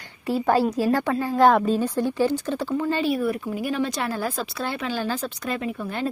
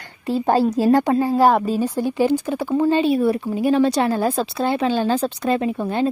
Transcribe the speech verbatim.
தீபா இங்கே என்ன பண்ணாங்க அப்படின்னு சொல்லி தெரிஞ்சுக்கிறதுக்கு முன்னாடி இது வரைக்கும் நீங்கள் நம்ம சேனலை சப்ஸ்கிரைப் பண்ணலைன்னா சப்ஸ்கிரைப் பண்ணிக்கோங்க.